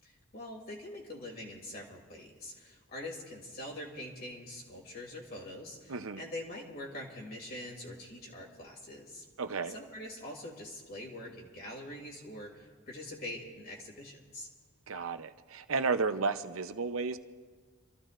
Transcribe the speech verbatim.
Well, they can make a living in several ways. Artists can sell their paintings, sculptures, or photos, Hmm. and they might work on commissions or teach art classes. Okay. Some artists also display work in galleries or participate in exhibitions. Got it. And are there less visible ways?